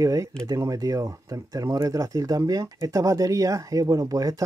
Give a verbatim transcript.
¿Veis? Le tengo metido termo retráctil también. Estas baterías, eh, bueno, pues esta